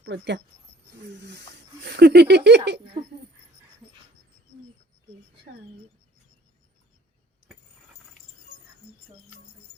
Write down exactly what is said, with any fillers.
Prodka.